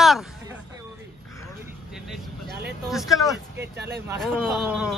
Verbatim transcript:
चले तो चले